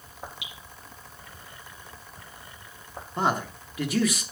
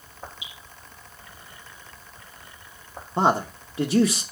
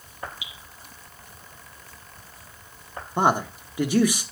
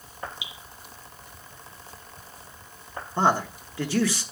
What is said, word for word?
Father, did you